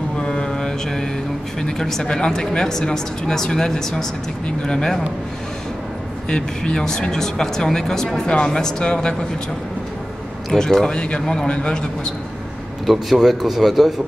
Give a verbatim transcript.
Euh, j'ai donc fait une école qui s'appelle INTECMER, c'est l'Institut National des Sciences et Techniques de la Mer. Et puis ensuite, je suis parti en Écosse pour faire un master d'aquaculture. Donc j'ai travaillé également dans l'élevage de poissons. Donc si on veut être conservateur, il faut